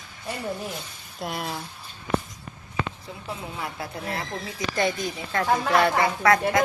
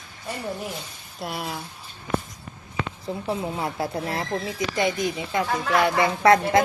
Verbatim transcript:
ได้เหมือนนี่จ้าสมความมุ่งมั่นปรารถนาผู้มีจิตใจดีในการที่จะแบ่งปัน